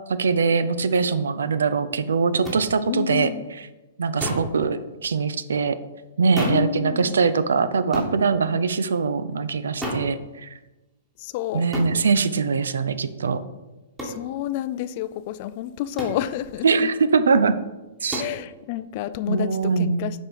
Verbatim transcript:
だけでモチベーションも上がるだろうけど、ちょっとしたことでなんかすごく気にしてね、やる気なくしたりとか、多分アップダウンが激しそうな気がして、そう、ね、センシティブですよね、きっと。そうなんですよ、ココさん、本当そう。なんか友達と喧嘩し